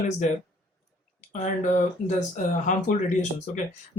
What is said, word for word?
is there, and uh, there's uh, harmful radiations. Okay,